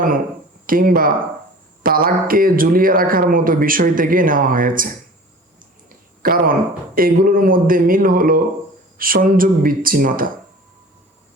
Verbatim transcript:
কিংবা তালাককে ঝুলিয়ে রাখার মতো বিষয় থেকে নেওয়া হয়েছে, কারণ এগুলোর মধ্যে মিল হলো সংযোগ বিচ্ছিন্নতা।